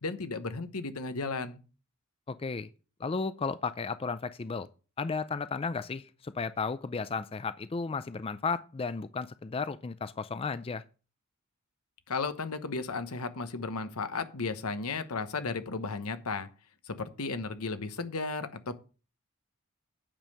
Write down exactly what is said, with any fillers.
dan tidak berhenti di tengah jalan. Oke, lalu kalau pakai aturan fleksibel, ada tanda-tanda nggak sih supaya tahu kebiasaan sehat itu masih bermanfaat dan bukan sekedar rutinitas kosong aja? Kalau tanda kebiasaan sehat masih bermanfaat, biasanya terasa dari perubahan nyata, seperti energi lebih segar atau